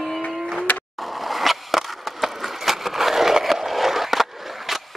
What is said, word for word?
(no speech)